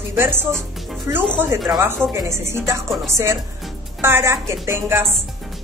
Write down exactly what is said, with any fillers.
diversos flujos de trabajo que necesitas conocer para que tengas